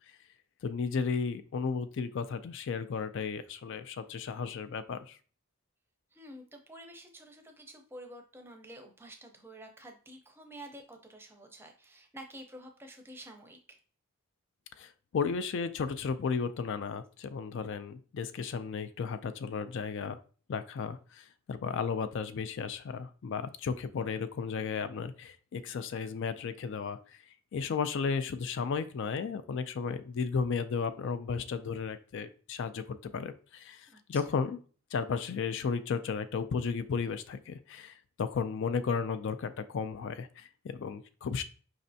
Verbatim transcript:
তো নিজের এই অনুভূতির কথাটা শেয়ার করাটাই আসলে সবচেয়ে সাহসের ব্যাপার। হুম, তো পরিবেশের ছোট, ছোট কিছু পরিবর্তন আনলে অভ্যাসটা ধরে রাখা দীর্ঘমেয়াদে কতটা সহজ হয়? নাকি এই প্রভাবটা শুধুই সাময়িক? পরিবেশে ছোট, ছোট পরিবর্তন আনা যেমন ধরেন ডেস্কের সামনে একটু হাঁটা চলার জায়গা রাখা, তারপর আলো বাতাস বেশি আসা বা চোখে পড়ে এরকম জায়গায় আপনার এক্সারসাইজ ম্যাট রেখে দেওয়া। এসব আসলে শুধু সাময়িক নয়, অনেক সময় দীর্ঘমেয়াদেও আপনার অভ্যাসটা ধরে রাখতে সাহায্য করতে পারে। আচ্ছা। যখন চারপাশে শরীরচর্চার একটা উপযোগী পরিবেশ থাকে, তখন মনে করানোর দরকারটা কম হয় এবং খুব স